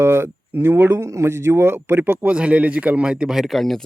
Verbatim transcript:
निवडून म्हणजे जीव परिपक्व झालेले जी कलमं आहेत ती बाहेर काढण्याचं